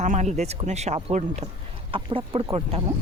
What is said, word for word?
సామాన్లు తెచ్చుకునే షాప్ కూడా ఉంటుంది, అప్పుడప్పుడు కొంటాము.